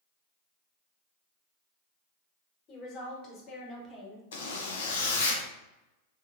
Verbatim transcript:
He resolved to spare no pains.